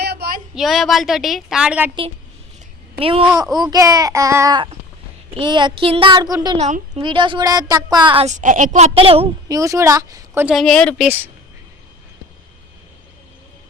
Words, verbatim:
Yo-yo ball తోటి తాడు కట్టి మేము ఊకే ఈ కింద ఆడుకుంటున్నాం. వీడియోస్ కూడా తక్కువ ఎక్కువ వస్తలేవు, వ్యూస్ కూడా కొంచెం చేయరు ప్లీజ్.